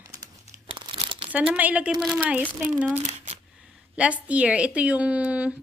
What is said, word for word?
Sana mailagay mo ng maayos, Beng, no? Last year, ito yung